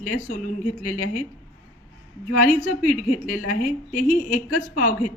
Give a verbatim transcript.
ले सोलून घेतलेले आहेत। ज्वारीचं पीठ घेतलेलं आहे, तेही एकच पाव घेत